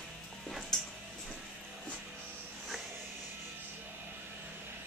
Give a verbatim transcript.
(no speech)